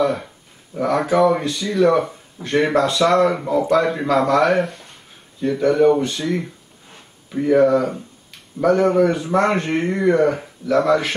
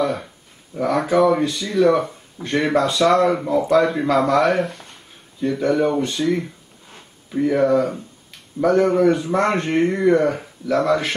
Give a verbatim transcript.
Encore ici, là, j'ai ma soeur, mon père et ma mère qui étaient là aussi. Puis euh, malheureusement, j'ai eu euh, la malchance.